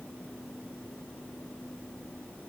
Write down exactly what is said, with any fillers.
(no speech)